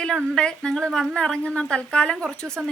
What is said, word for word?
ഉണ്ട്. നിങ്ങൾ വന്നിറങ്ങുന്ന തൽക്കാലം കുറച്ച് ദിവസം